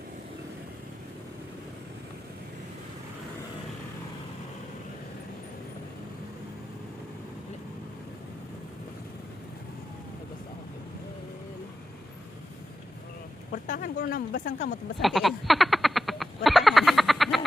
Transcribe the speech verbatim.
Portahan ko na mabasang kamot, basang tiil. Portahan.